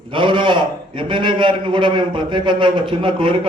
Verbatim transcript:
గౌరవ ఎమ్మెల్యే గారిని కూడా మేము ప్రత్యేకంగా ఒక చిన్న కోరిక